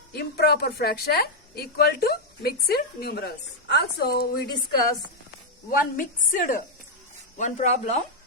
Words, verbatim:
improper fraction equal to mixed numerals. Also, we discuss one mixed, one problem,